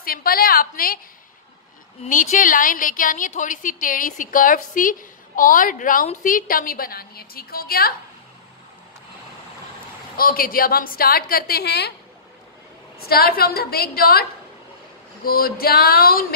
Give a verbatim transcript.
Simple है, आपने नीचे लाइन लेके आनी है, थोड़ी सी टेढ़ी सी कर्व सी और राउंड सी टमी बनानी है। ठीक हो गया? ओके जी, अब हम स्टार्ट करते हैं। Start from the big dot, go down,